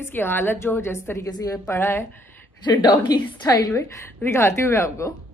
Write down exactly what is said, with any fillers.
इसकी हालत जो जिस तरीके से ये पड़ा है डॉगी स्टाइल में दिखाती हूँ मैं आपको।